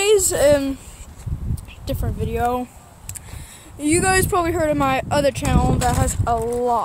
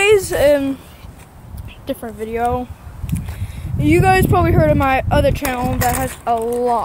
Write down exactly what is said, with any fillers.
Guys, um, different video. You guys probably heard of my other channel that has a lot